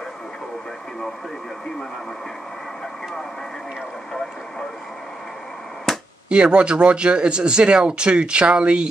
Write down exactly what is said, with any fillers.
Control back in, I'll save you. Give me another check. Yeah, roger, roger. It's Z L two Charlie.